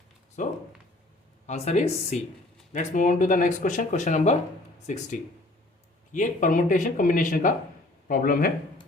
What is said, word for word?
So answer is C. Let's move on to the next question. Question number sixty. ये एक permutation combination का problem है.